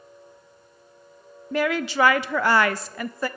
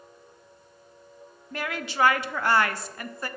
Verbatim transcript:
Mary dried her eyes and th